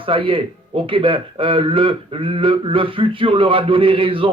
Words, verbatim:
Ça y est, ok, ben euh, le, le, le futur leur a donné raison.